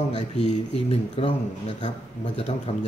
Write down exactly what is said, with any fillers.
กล้อง ไอ พี อีกหนึ่งกล้องนะครับมันจะต้องทำ